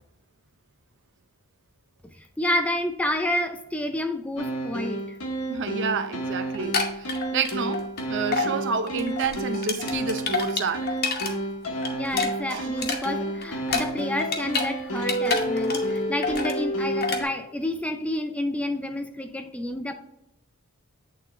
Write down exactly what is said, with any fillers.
Yeah, the entire stadium goes quiet. Yeah, exactly. Like, no, uh, shows how intense and risky the sports are. Yeah, exactly. Because the players can get hurt as well. Like in the in I, right recently in Indian women's cricket team, the